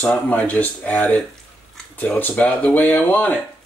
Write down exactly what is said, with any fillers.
something, I just add it till it's about the way I want it.